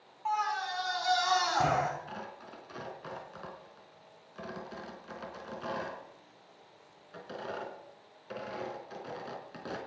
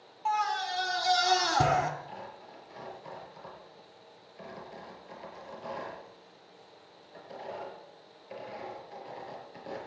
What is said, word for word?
(no speech)